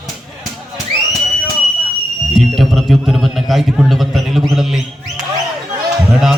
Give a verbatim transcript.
ಇಟ್ಟ ಪ್ರತ್ಯುತ್ತರವನ್ನ ಕಾಯ್ದುಕೊಳ್ಳುವಂತ ನಿಲುವುಗಳಲ್ಲಿ